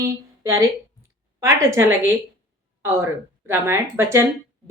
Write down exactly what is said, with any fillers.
प्यारे पाठ अच्छा लगे और रामायण वचन